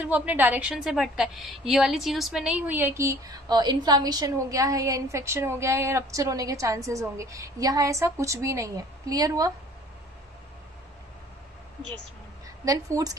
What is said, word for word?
वो अपने डायरेक्शन से भटका है। ये वाली चीज़ उसमें नहीं हुई है कि इन्फ्लामेशन हो गया है या इन्फेक्शन हो गया है या रप्चर होने के चांसेस होंगे, यहाँ ऐसा कुछ भी नहीं है। क्लियर हुआ? Yes ma'am. Then foods